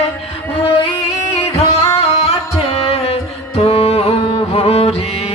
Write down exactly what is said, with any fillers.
ওই ঘাটে তোরি